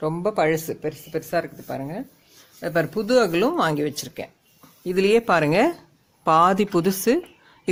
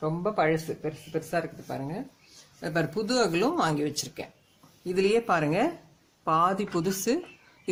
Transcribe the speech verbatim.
ரொம்ப பழசு, பெருசு பெருசாக இருக்குது பாருங்கள். அது பாரு, புது அகலும் வாங்கி வச்சுருக்கேன். இதுலேயே பாருங்கள், பாதி புதுசு,